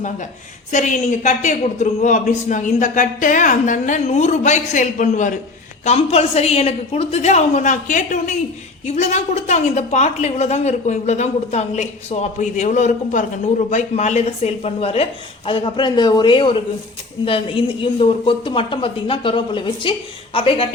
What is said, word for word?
சொன்னாங்க. சரி நீங்க கட்டையை கொடுத்துருங்க அப்படின்னு சொன்னாங்க. இந்த கட்டை அந்த அண்ணன் நூறு ரூபாய்க்கு சேல் பண்ணுவாரு கம்பல்சரி. எனக்கு கொடுத்ததே அவங்க நான் கேட்டோடனே இவ்வளவுதான் கொடுத்தாங்க, இந்த பாட்டில் இவ்வளவுதாங்க இருக்கும், இவ்வளவுதான் கொடுத்தாங்களே. ஸோ அப்போ இது எவ்வளோ இருக்கும் பாருங்க, நூறு ரூபாய்க்கு மேலே தான் சேல் பண்ணுவாரு. அதுக்கப்புறம் இந்த ஒரே ஒரு இந்த இந்த ஒரு கொத்து மட்டும் பார்த்தீங்கன்னா கருவேப்பிலை வச்சு அப்படியே கட்டி